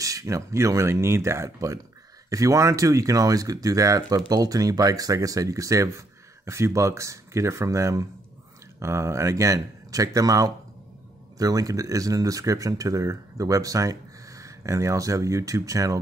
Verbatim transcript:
you know, you don't really need that. But if you wanted to, you can always do that. But Bolton e-bikes, like I said, you can save a few bucks, get it from them. Uh, and again, check them out. Their link is in the description to their, their website. And they also have a YouTube channel.